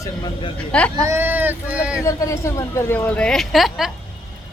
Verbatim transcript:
बंद कर दिया बंद कर दिया बोल रहे हैं